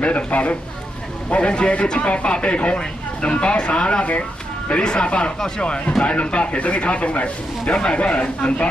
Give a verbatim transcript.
买两包咯。我讲这个一包百八块呢，两包三六个，给你三百六，够少诶。来两包，摕转去卡东来，两百块来，两包。